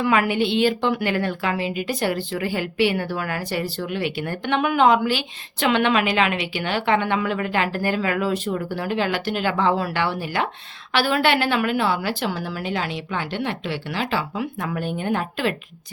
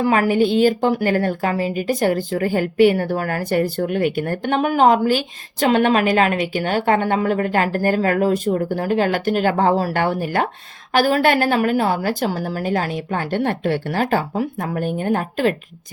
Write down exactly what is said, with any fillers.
മണ്ണിൽ ഈർപ്പം നിലനിൽക്കാൻ വേണ്ടിയിട്ട് ചകിരിച്ചോറ് ഹെൽപ്പ് ചെയ്യുന്നത് കൊണ്ടാണ് ചകിരിച്ചോറിൽ വെക്കുന്നത്. ഇപ്പം നമ്മൾ നോർമലി ചുമന്ന മണ്ണിലാണ് വെക്കുന്നത്. കാരണം നമ്മളിവിടെ രണ്ടു നേരം വെള്ളം ഒഴിച്ചു കൊടുക്കുന്നതുകൊണ്ട് വെള്ളത്തിൻ്റെ ഒരു അഭാവം ഉണ്ടാവുന്നില്ല. അതുകൊണ്ട് തന്നെ നമ്മൾ നോർമൽ ചുമന്ന മണ്ണിലാണ് ഈ പ്ലാന്റ് നട്ടുവെക്കുന്നത് കേട്ടോ. അപ്പം നമ്മളിങ്ങനെ നട്ടുവെച്ച്